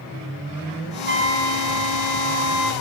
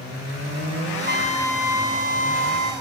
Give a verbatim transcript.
(no speech)